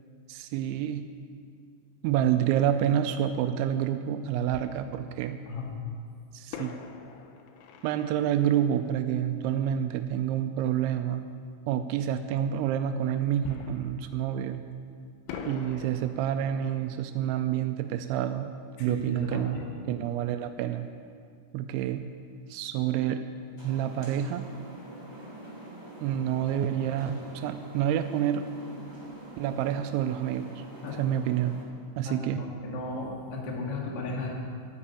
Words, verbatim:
sí valdría la pena su aporte al grupo a la larga, porque si va a entrar al grupo para que eventualmente tenga un problema, o quizás tenga un problema con él mismo, con su novio, y se separen y eso es un ambiente pesado, yo opino que no, que no vale la pena, porque sobre la pareja no debería, o sea, no deberías poner la pareja sobre los amigos, esa es mi opinión. Así que No anteponer a tu pareja